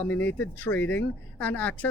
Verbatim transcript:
dominated trading and access